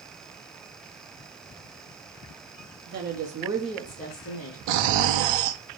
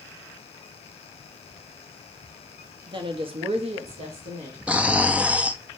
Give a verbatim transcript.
That it is worthy its destination.